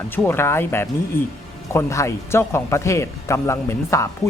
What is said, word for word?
ชั่วร้ายแบบนี้อีกคนไทยเจ้าของประเทศกำลังเหม็นสาบผู้